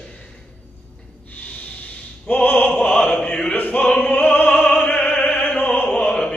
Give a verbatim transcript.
Oh, what a beautiful morning.